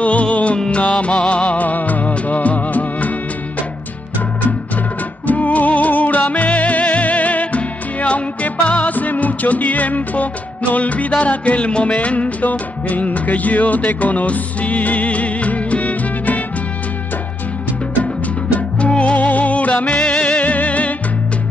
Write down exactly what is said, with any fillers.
amada. Júrame que aunque pase mucho tiempo, no olvidar aquel momento en que yo te conocí. Júrame